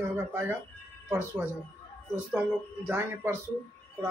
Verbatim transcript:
होगा पाएगा परसों आ जाओ दोस्तों। हम लोग जाएंगे परसों।